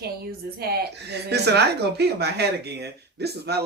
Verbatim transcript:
Can't use his hat. He said, I ain't gonna pee in my hat again. This is my